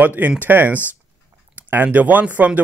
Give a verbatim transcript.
intense, and the one from the